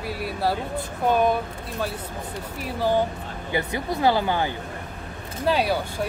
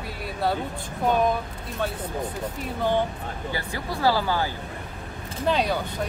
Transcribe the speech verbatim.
Bili na ručko, imali smo se fino. Jel si upoznala Maju? Ne još.